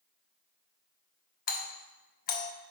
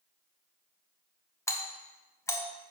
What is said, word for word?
(no speech)